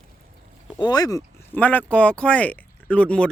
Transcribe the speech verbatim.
โอ้ยมะละกอค่อยหลุดหมด